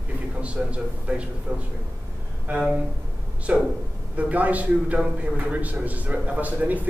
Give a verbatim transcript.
if your concerns are based with filtering. Um, so, the guys who don't appear with the root services, have I said anything?